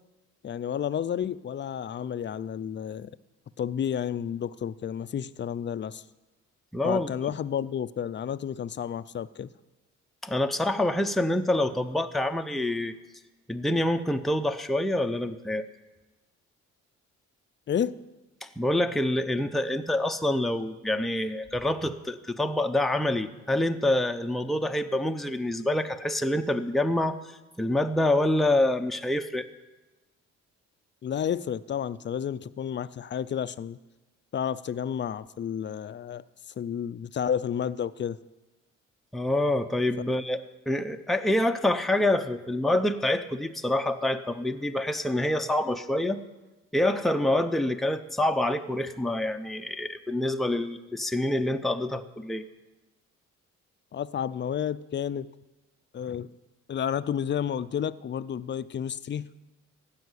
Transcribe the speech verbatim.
يعني ولا نظري ولا عملي على ال- التطبيق يعني من الدكتور وكده، مفيش الكلام ده للأسف. لا فكان والله. الواحد برضه في الاناتومي كان صعب معاه بسبب كده. انا بصراحة بحس ان انت لو طبقت عملي الدنيا ممكن توضح شوية، ولا انا بتهيألي؟ ايه. بقول لك ال... انت انت اصلا لو يعني جربت ت- تطبق ده عملي، هل انت الموضوع ده هيبقى مجزي بالنسبة لك؟ هتحس ان انت بتجمع في المادة ولا مش هيفرق؟ لا يفرق طبعا، انت لازم تكون معاك حاجة كده عشان تعرف تجمع في ال في البتاع ده في المادة وكده. اه طيب. فاهم. آه، ايه اكتر حاجة في في المواد بتاعتكم دي بصراحة، بتاعت التمريض دي بحس ان هي صعبة شوية. ايه اكتر مواد اللي كانت صعبة عليك ورخمة يعني، بالنسبة لل- للسنين اللي انت قضيتها في الكلية؟ أصعب مواد كانت آه، الأناتومي زي ما قلت لك، وبرضه البايو كيمستري